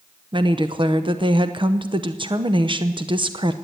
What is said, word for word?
Many declared that they had come to the determination to discredit